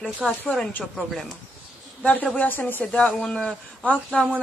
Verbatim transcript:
plecat fără nicio problemă. Dar trebuia să ni se dea un act la mână